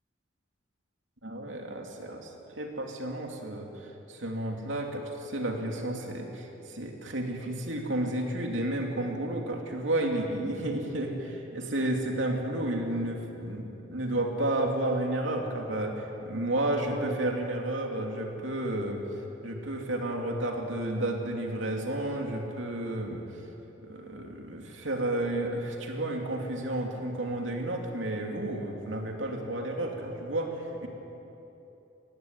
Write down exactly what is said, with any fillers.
Ah ouais, euh, c'est euh, c'est très passionnant ce, ce monde-là, car tu sais, l'aviation, c'est, c'est très difficile comme études et même comme boulot, car tu vois, il, il- c'est, c'est un boulot, il ne, ne doit pas avoir une erreur, car euh, moi, je peux faire une erreur, je peux, je peux faire un retard de date de livraison, je peux euh, faire, euh, tu vois, une confusion entre une commande et une autre, mais vous, vous n'avez pas le droit à l'erreur, car tu vois,